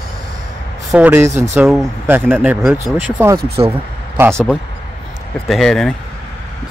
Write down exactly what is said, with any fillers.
forties and so back in that neighborhood. So we should find some silver, possibly, if they had any.